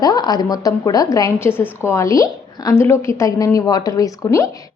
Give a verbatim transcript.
అది మొత్తం కూడా గ్రైండ్ చేసేసుకోవాలి. అందులోకి తగినన్ని వాటర్ వేసుకుని